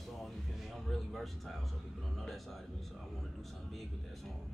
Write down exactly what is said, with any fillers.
song, you feel me? I'm really versatile, so people don't know that side of me, so I want to do something big with that song.